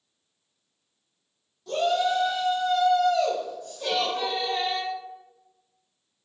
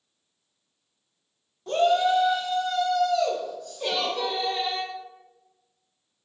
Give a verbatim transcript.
Woo! So good.